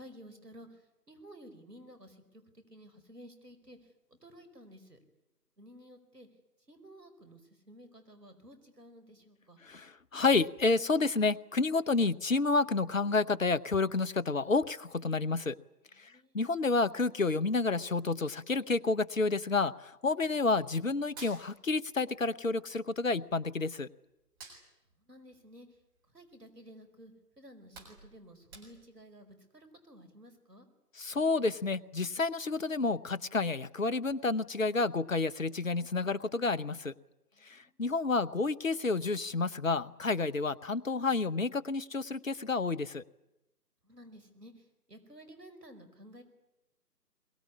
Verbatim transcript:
会議をしたら、日本よりみんなが積極的に発言していて驚いたんです。国によってチームワークの進め方はどう違うのでしょうか？はい、えーそうですね。国ごとにチームワークの考え方や協力の仕方は大きく異なります。日本では空気を読みながら衝突を避ける傾向が強いですが、欧米では自分の意見をはっきり伝えてから協力することが一般的です。そうなんですね。会議だけでなく、普段の仕事でもそういう違いがぶつかることはありますか？そうですね。実際の仕事でも価値観や役割分担の違いが誤解やすれ違いにつながることがあります。日本は合意形成を重視しますが、海外では担当範囲を明確に主張するケースが多いです。そうなんですね。役割分担の考え